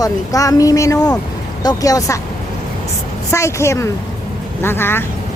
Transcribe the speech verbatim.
ก็มีเมนูโตเกียวไส้เค็มนะคะ